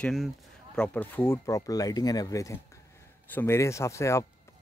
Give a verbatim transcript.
Proper food, proper lighting and everything. सो मेरे हिसाब से आप